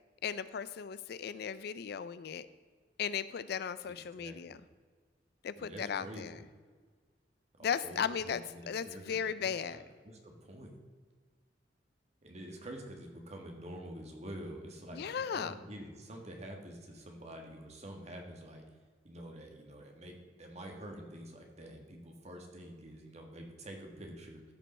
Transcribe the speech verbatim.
and the person was sitting there videoing it, and they put that on social media. They put That's that out crazy. there. A That's, I whole mean, that's company that's creating very bad. what's the point? And it's crazy because it's becoming normal as well. It's like I Yeah. don't get it. Something happens to somebody or something happens like, you know, that, you know, that make that might hurt and things like that. And people first think is, you know, maybe take a picture